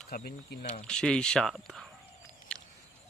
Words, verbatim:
খাবেন কি না সেই স্বাদ।